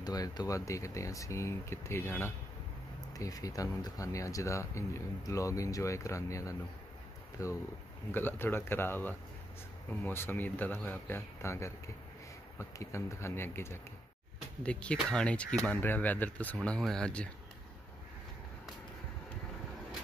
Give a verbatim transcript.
दवाई तो बाद देखते हैं असी कित्थे जाना तो फिर तुहानूं दिखाने अज दा ब्लॉग इंजॉय कराने तुहानूं। तो गला थोड़ा खराब आ, मौसम ही इदां दा होया पिया तां करके, बाकी तुहानूं दिखाने अगे जाके। देखिए खाने च की बन रहा, वैदर तो सोहना होया अज।